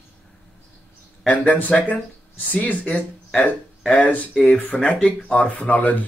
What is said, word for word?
And then second, sees it as, as a phonetic or phonology